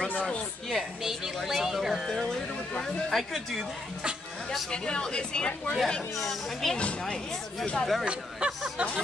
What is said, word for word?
Yeah. Maybe later. I could do that. Yep. And now, is Ann working? Yes. I'm being nice. She was very nice.